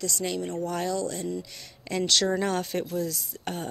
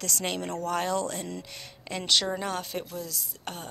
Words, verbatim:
this name in a while, and and sure enough, it was uh,